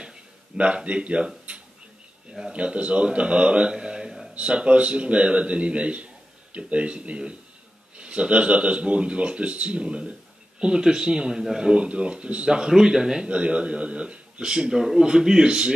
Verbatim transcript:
Merk ja. Ja. Ja, dat is al te horen. Sapasur mij wat er niet mee. Ik heb deze niet hoor. Dat is dat is boven de worst tussen jongen. Ondertussen jongen daar. Boven de worst tussen. Dat groeit dan hè? Ja, ja, ja, ja. Dat zijn daar overdiers.